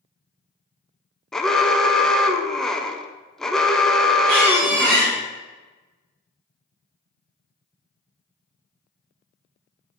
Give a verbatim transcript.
(no speech)